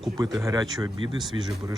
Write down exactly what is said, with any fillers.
Купити гарячі обіди, свіжі борщ.